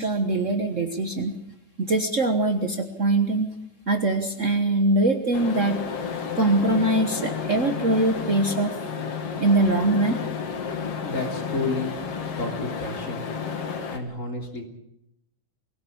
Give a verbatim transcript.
or delayed a decision just to avoid disappointing others? And do you think that compromise ever truly pays off in the long run? That's truly thoughtful question. And honestly,